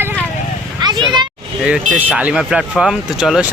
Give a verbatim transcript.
এই হচ্ছে শালিমার প্ল্যাটফর্ম। তো চলো